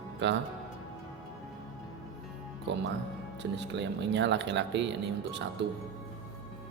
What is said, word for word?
K, koma, jenis kelaminnya laki-laki, ini untuk satu.